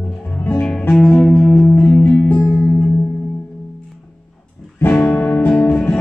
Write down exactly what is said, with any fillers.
(no speech)